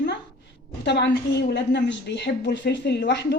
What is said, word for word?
طبعا ايه ولادنا مش بيحبوا الفلفل لوحده،